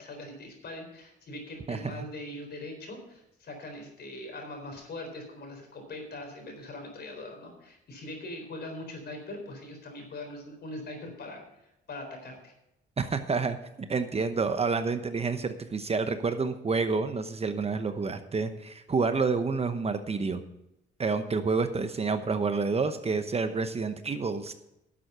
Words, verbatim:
salgan y te disparen. Si ven que en van de ir derecho, sacan este, armas más fuertes como las escopetas en vez de usar ametralladoras, ¿no? Y si ven que juegan mucho sniper, pues ellos también juegan un, un sniper para, para atacarte. Entiendo, hablando de inteligencia artificial, recuerdo un juego, no sé si alguna vez lo jugaste, jugarlo de uno es un martirio, eh, aunque el juego está diseñado para jugarlo de dos, que es el Resident Evil.